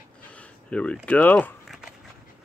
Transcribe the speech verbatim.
Here we go.